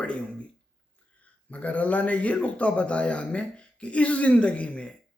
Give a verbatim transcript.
पड़ी होंगी। मगर अल्लाह ने ये नुक्ता बताया हमें कि इस ज़िंदगी में